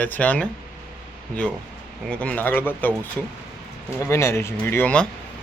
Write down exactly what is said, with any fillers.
છે આને જો હું તમને આગળ બતાવું છું, તમે બના રહીશ વિડીયોમાં.